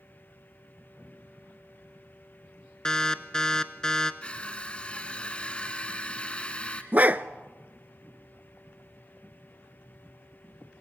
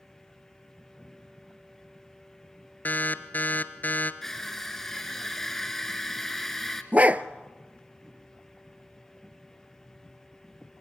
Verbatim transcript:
Where?